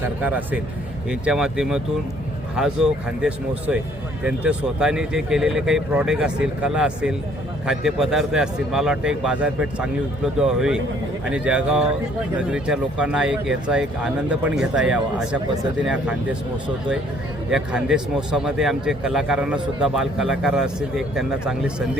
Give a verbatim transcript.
सरकार असेल यांच्या माध्यमातून हा जो खानदेश महोत्सव आहे त्यांच्या स्वतःने जे केलेले काही प्रॉडक्ट असतील, कला असेल, खाद्यपदार्थ असतील, मला वाटतं एक बाजारपेठ चांगली उपलब्ध व्हावी आणि जळगाव नगरीच्या लोकांना एक याचा एक आनंद पण घेता यावा अशा पद्धतीने हा खानदेश महोत्सव होतो आहे. या खानदेश महोत्सवामध्ये आमचे कलाकारांनासुद्धा, बाल कलाकार असतील, एक त्यांना चांगली संधी